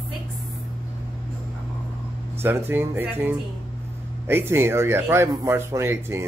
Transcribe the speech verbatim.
six. seventeen, eighteen? seventeen. eighteen, oh yeah, eight. Probably March twenty eighteen.